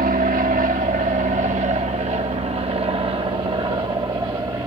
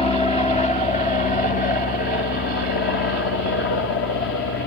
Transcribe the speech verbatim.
(no speech)